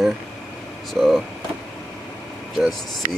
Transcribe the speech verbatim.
So just see.